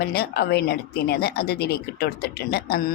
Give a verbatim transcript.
അവെ നടത്തിയത് അത് ഇതിലേക്ക് ഇട്ട് കൊടുത്തിട്ടുണ്ട്.